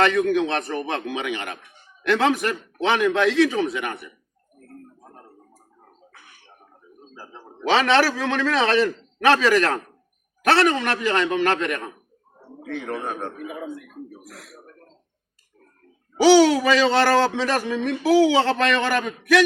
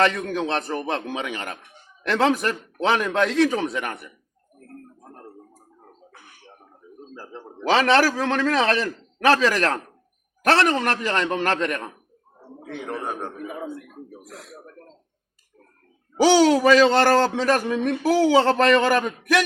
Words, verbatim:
Ayukin ke waso ba kumarin Arab. Embam se wan emba ikin tom se nase. Wan Arab memang mana kajen na pere jangan. Takkan ngom na pere kan embam na pere kan. Oh bayo garab mendas memimpu wakapayo garab.